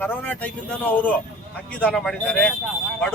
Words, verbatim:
Corona ಟೈಮಿಂದನೂ ಅವರು ಅಕ್ಕಿ ದಾನ ಮಾಡಿದ್ದಾರೆ.